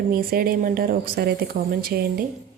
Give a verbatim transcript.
మీ side ఏమంటారో ఒకసారి అయితే కామెంట్ చేయండి.